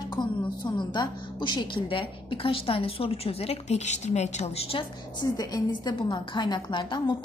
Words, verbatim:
konunun sonunda bu şekilde birkaç tane soru çözerek pekiştirmeye çalışacağız. Siz de elinizde bulunan kaynaklardan mutlaka